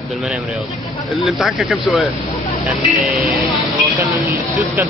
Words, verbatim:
عبد المنعم رياض. الامتحان كان كام سؤال؟ كان هو كان السيوس كان